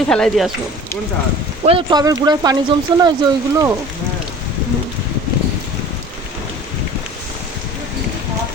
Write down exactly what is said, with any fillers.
ফেলাই দিয়ে আসো। ওই তো টবের গুঁড়ায় পানি জমছে না, ওই যে ওইগুলো।